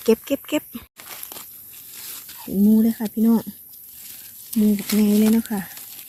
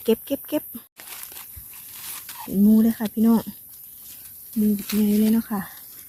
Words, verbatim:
เก็บเก็บเก็บมูเลยค่ะพี่น้องมูแบบนี้เลยเนาะค่ะ